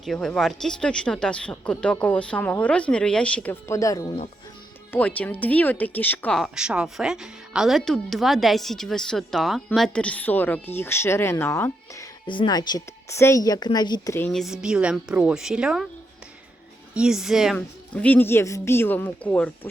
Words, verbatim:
Його вартість точно та, такого самого розміру, ящики в подарунок. Потім дві отакі шка, шафи, але тут два десять висота, метр сорок їх ширина. Значить, це як на вітрині з білим профілем. Із, він є в білому корпусі.